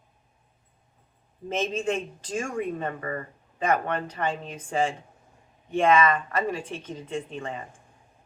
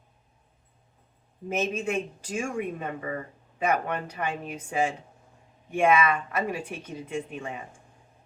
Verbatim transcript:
Maybe they do remember that one time you said, yeah, I'm going to take you to Disneyland.